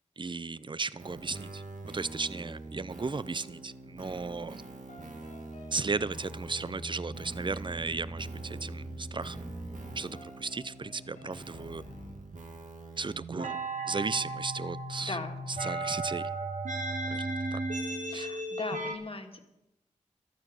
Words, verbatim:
и не очень могу объяснить. Ну, то есть, точнее, я могу его объяснить, но следовать этому все равно тяжело. То есть, наверное, я, может быть, этим страхом что-то пропустить, в принципе, оправдываю свою такую зависимость от Да, социальных сетей. Вот, наверное, это так. да, понимаете.